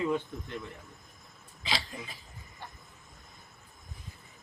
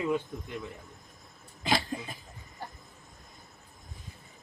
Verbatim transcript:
વસ્તુ છે ભાઈ.